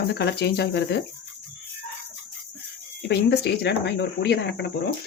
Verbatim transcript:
வந்து colour change ஆகி வருது. இப்போ இந்த ஸ்டேஜில் நம்ம இன்னொரு பொடியை தான் ஆட் பண்ண போகிறோம்.